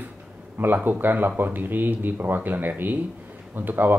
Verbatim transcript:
melakukan lapor diri di perwakilan R I. Untuk awak